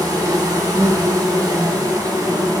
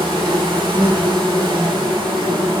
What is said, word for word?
(no speech)